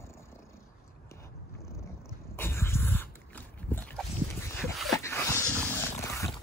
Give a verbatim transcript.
(no speech)